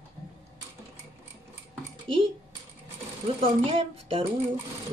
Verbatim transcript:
И выполняем вторую